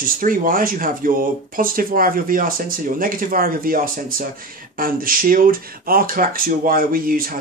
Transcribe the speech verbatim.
There's three wires. You have your positive wire of your V R sensor, your negative wire of your V R sensor, and the shield. Our coaxial wire we use has